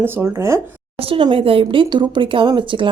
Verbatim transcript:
சொல்கிறேன். ஃபஸ்ட்டு நம்ம இதை எப்படி துரு பிடிக்காமல் வச்சுக்கலாம்.